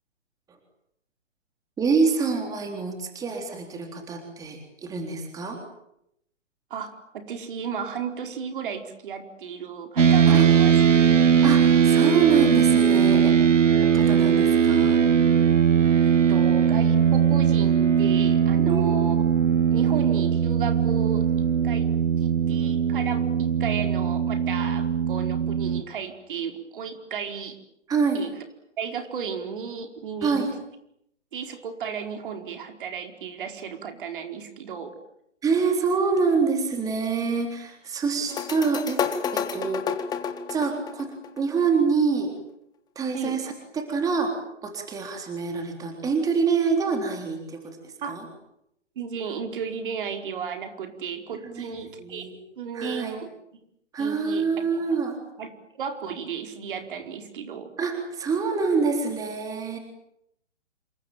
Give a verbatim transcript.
ゆいさんは今お付き合いされてる方っているんですか？あ、私、今、半年ぐらい付き合っている方がいます。あ、そうなんですね。え、どういう方なんですか？えっと、外国人で、あの、日本に留学一回来てから一回、あの、また、この国に帰って、もう一回、はい。えっと、大学院ににねん来はい。て、そこから日本で働いていらっしゃる方なんですけど、えー、そうなんですね。そしたら、え、えっと、じゃあ、こ、日本に滞在はい。されてからお付き合い始められた遠距離恋愛ではないっていうことですあ、か？全然遠距離恋愛ではなくて、こっちに来て数はい。年あに、あの、マッチングアプリで知り合ったんですけど、あ、あ、そうなんですね。